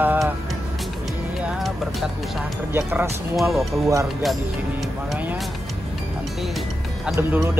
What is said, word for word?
Iya, berkat usaha kerja keras semua loh keluarga di sini. Makanya nanti adem dulu deh.